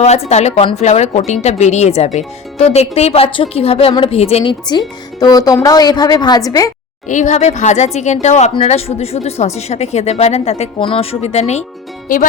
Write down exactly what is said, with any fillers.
আছে তাহলে কর্নফ্লাওয়ারের কোটিংটা বেরিয়ে যাবে। তো দেখতেই পাচ্ছ কিভাবে আমরা ভেজে নিচ্ছি। তো তোমরাও এভাবে ভাজবে। এইভাবে ভাজা চিকেনটাও আপনারা শুধু শুধু সসের সাথে খেতে পারেন, তাতে কোনো অসুবিধা নেই। এবার